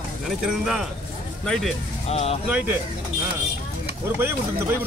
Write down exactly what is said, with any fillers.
நினைக்கிறேன் தான் night night ஒரு பையன் கொடுத்து இந்த பையன்